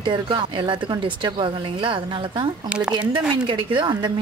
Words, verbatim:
இருக்கும் எல்லாத்துக்கும் டிஸ்டர்ப் ஆகும் இல்லைங்களா அதனால தான் உங்களுக்கு எந்த மீன் கிடைக்குதோ அந்த